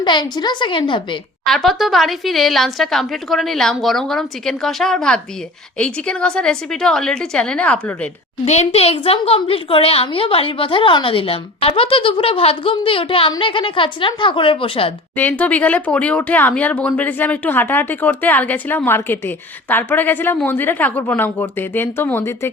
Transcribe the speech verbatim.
Time ছিল second হাফে। তারপর তো বাড়ি ফিরে লাঞ্চটা কমপ্লিট করে নিলাম গরম গরম চিকেন কষা আর ভাত দিয়ে। এই চিকেন কষা রেসিপিটা অলরেডি চ্যানেলে আপলোডেড। দেন তো এক্সাম কমপ্লিট করে আমিও বাড়ির পথে রওনা দিলাম। তারপর তো দুপুরে ভাত ঘুম দিয়ে উঠে আমরা এখানে খাচ্ছিলাম ঠাকুরের প্রসাদ। দেন তো বিকালে পড়ে উঠে আমি আর বোন বেরিয়েছিলাম একটু হাঁটাহাঁটি করতে আর গেছিলাম মার্কেটে। তারপরে গেছিলাম মন্দিরে ঠাকুর প্রণাম করতে। দেন তো মন্দির থেকে